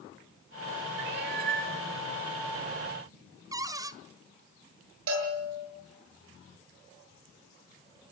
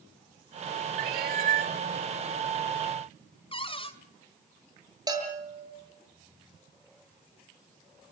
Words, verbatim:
(no speech)